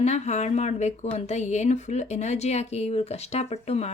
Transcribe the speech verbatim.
ಹಾಳು ಮಾಡಬೇಕು ಅಂತ ಏನು ಫುಲ್ ಎನರ್ಜಿ ಹಾಕಿ ಇವರು ಕಷ್ಟಪಟ್ಟು